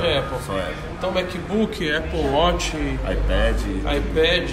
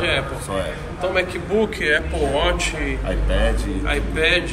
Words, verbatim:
Apple. Só Apple. Então MacBook, Apple Watch, iPad, iPad.